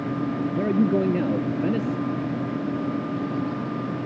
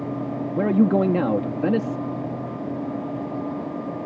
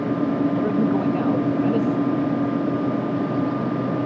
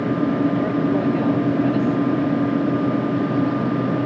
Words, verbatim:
Where are you going now, Venice?